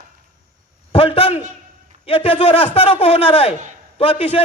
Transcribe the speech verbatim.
फलटण येथे जो रास्ता रोको होणार आहे तो अतिशय